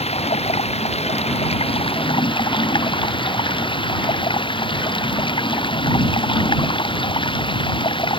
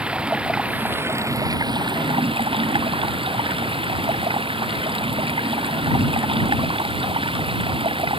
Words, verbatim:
(no speech)